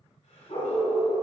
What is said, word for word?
(no speech)